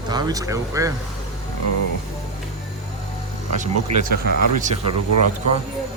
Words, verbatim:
დავიწყე უკვე ასე მოკლედ ახლა არ ვიცი ახლა როგორ რა თქვა